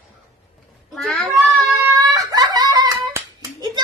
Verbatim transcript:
Mom.